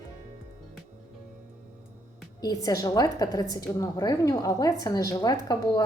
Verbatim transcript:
І це жилетка тридцять одну гривню, але це не жилетка була,